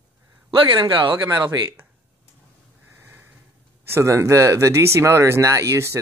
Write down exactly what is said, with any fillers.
Look at him go. Look at Metal Pete. So the, the, the D C motor is not used to